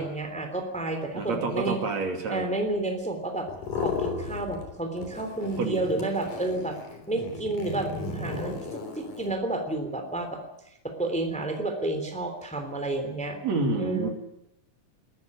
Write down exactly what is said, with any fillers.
อย่างเงี้ยอ่ะก็ไปแต่ถ้าก็ต้องก็ต้องไปใช่ไม่มีเลี้ยงส่งก็แบบขอกินข้าวแบบขอกินข้าวคนเดียวหรือไม่แบบเออแบบไม่กินหรือแบบหาอะไรที่กินแล้วก็แบบอยู่แบบว่ากับกับตัวเองหาอะไรที่แบบตัวเองชอบทำอะไรอย่างเงี้ยอืม